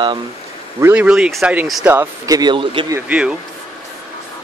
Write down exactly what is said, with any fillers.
Um, really, really exciting stuff. Give you a, give you a view.